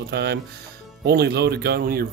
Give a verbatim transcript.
the time. Only load a gun when you're